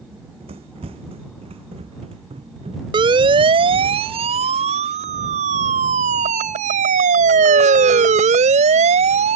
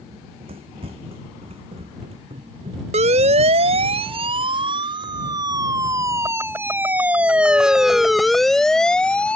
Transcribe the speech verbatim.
(no speech)